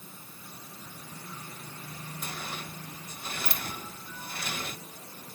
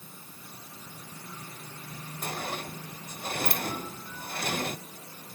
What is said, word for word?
(no speech)